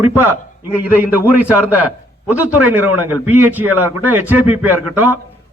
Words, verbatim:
குறிப்பா இங்க இதை இந்த ஊரை சார்ந்த பொதுத்துறை நிறுவனங்கள் பிஹெச்இஎல் இருக்கட்டும், ஹெச்ஏபிபியா இருக்கட்டும்,